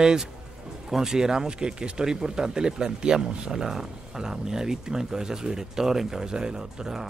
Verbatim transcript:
Es, consideramos que, que esto era importante, le planteamos a la, a la unidad de víctimas, en cabeza de su director, en cabeza de la doctora